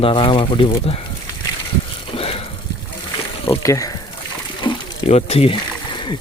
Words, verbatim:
ಆರಾಮಾಗಿ ಹೊಡಿಬೋದು. ಓಕೆ, ಇವತ್ತಿಗೆ